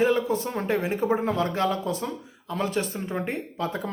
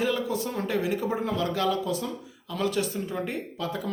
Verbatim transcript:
మహిళల కోసం అంటే వెనుకబడిన వర్గాల కోసం అమలు చేస్తున్నటువంటి పథకం